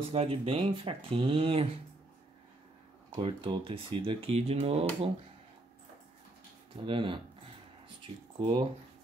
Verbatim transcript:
Velocidade bem fraquinha. Cortou o tecido aqui de novo. Tá vendo? Esticou.